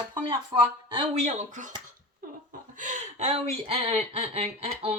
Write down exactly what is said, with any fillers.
La première fois, un oui encore. Un oui, un, un, un, un, un, on